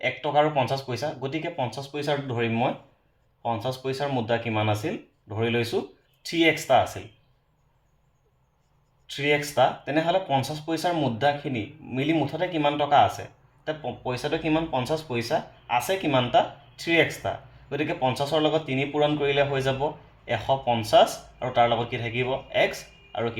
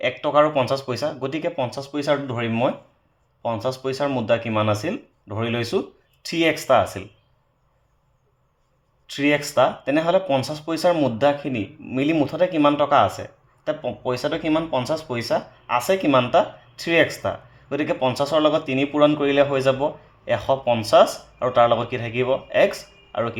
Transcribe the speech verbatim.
এক টকা আৰু পঞ্চাছ পইচা গতিকে পঞ্চাছ পইচাৰ ধৰিম মই পঞ্চাছ পইচাৰ মুদ্ৰা কিমান আছিল ধৰি লৈছো থ্ৰী এক্স টা আছিল থ্ৰী এক্স টা তেনেহলে পঞ্চাছ পইচাৰ মুদ্ৰাখিনি মিলি মুঠতে কিমান টকা আছে তে পইচাটো কিমান পঞ্চাছ পইচা আছে কিমানটা থ্ৰী এক্স টা গতিকে পঞ্চাছৰ লগত তিনি পূৰণ কৰিলে হৈ যাব এশ পঞ্চাছ আৰু তাৰ লগত কি থাকিব x আৰু